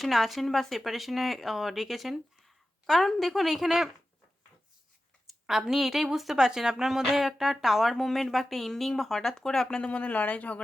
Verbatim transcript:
আছেন বা সেপারেশনে ডেকেছেন। কারণ দেখুন এখানে আপনি এটাই বুঝতে পারছেন আপনার মধ্যে একটা টাওয়ার মুভমেন্ট বা একটা এন্ডিং বা হঠাৎ করে আপনাদের মধ্যে লড়াই ঝগড়া